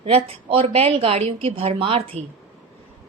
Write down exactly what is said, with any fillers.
रथ और बैलगाड़ियों की भरमार थी।